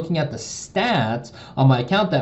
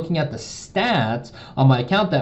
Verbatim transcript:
looking at the stats on my account that